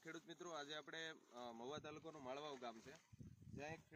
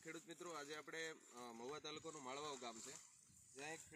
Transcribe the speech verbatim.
ખેડૂત મિત્રો, આજે આપણે મહુવા તાલુકાનું માળવાવ ગામ છે, જ્યાં એક